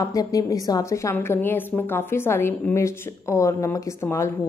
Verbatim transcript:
आपने अपने हिसाब से शामिल करनी है। इसमें काफ़ी सारी मिर्च और नमक इस्तेमाल हुआ